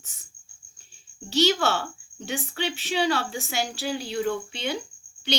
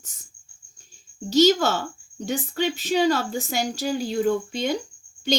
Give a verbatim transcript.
Give a description of the Central European